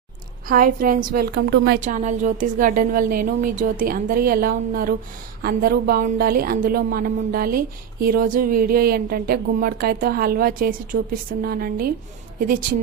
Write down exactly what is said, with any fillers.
Hi friends, welcome to my channel జ్యోతిస్ garden world. నేను మీ జ్యోతి. అందరూ ఎలా ఉన్నారు? అందరూ బాగుండాలి, అందులో మనం ఉండాలి. ఈరోజు వీడియో ఏంటంటే గుమ్మడికాయతో హల్వా చేసి చూపిస్తున్నానండి. ఇది చిన్న